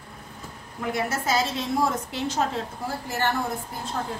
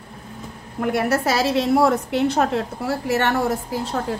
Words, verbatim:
உங்களுக்கு எந்த saree வேணுமோ ஒரு ஸ்கிரீன்ஷாட் எடுத்துக்கோங்க. கிளியரான ஒரு ஸ்கிரீன்ஷாட் எடுத்து